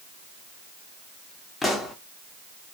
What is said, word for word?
(no speech)